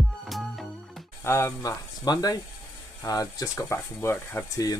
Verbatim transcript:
Um, it's Monday. I uh, just got back from work, had tea and